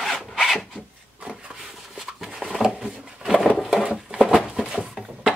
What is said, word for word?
(no speech)